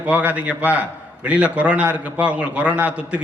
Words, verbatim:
போகாதீங்கப்பா, வெளியில கொரோனா இருக்குப்பா, உங்களுக்கு கொரோனா தொத்துக்கு